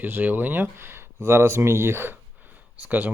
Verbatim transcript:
живлення. Зараз ми їх, скажімо,